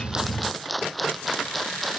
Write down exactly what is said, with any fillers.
(no speech)